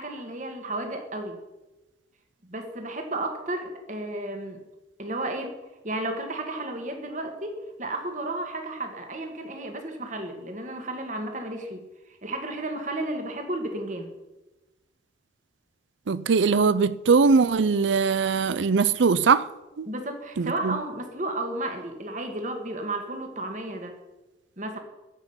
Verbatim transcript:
اللي هي الحوادق قوي. بس بحب اكتر آم، اللي هو ايه، يعني لو كلت حاجه حلويات دلوقتي، لا اخد وراها حاجه حادقه ايا كان ايه هي، بس مش مخلل، لان انا المخلل عامه ماليش فيه. الحاجه الوحيده المخلل اللي بحبه البتنجان. اوكي، اللي هو بالثوم والمسلوق صح؟ بالظبط، سواء اه مسلوق او مقلي العادي اللي هو بيبقى مع الفول والطعميه ده مثلا.